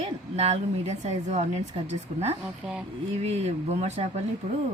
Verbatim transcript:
నాలుగు medium size onions cut చేసుకున్నా. ఇవి బొమ్మ చేపల్ని ఇప్పుడు